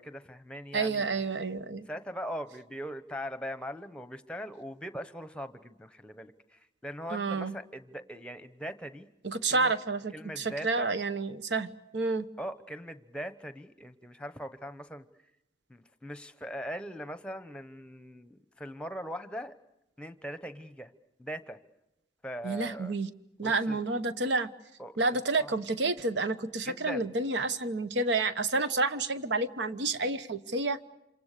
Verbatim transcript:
كده فهماني ايوه يعني. ايوه ايوه ايوه. ساعتها بقى اه بي- بيقول تعالى بقى يا معلم، وبيشتغل، وبيبقى شغله صعب جدا، خلي بالك. لان هو انت مثلا امم. الد... يعني الداتا دي، ما كنتش كلمة اعرف على فكره، كلمة كنت فاكراه داتا. يعني سهل. امم. اه كلمة داتا دي انت مش عارفة هو بيتعامل مثلا مش في اقل مثلا من في المرة الواحدة اتنين تلاتة جيجا داتا. ف يا لهوي، لا which is الموضوع ده طلع، لا ده طلع صعب complicated. انا كنت فاكره ان جدا. الدنيا اسهل من كده يعني. اصل انا بصراحه مش هكدب عليك، ما عنديش اي خلفيه